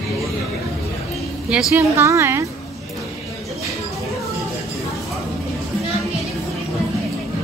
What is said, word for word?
यशी हम कहाँ आए हैं?